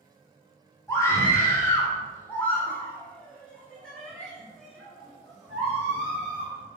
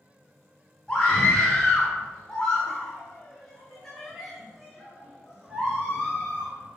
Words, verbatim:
(no speech)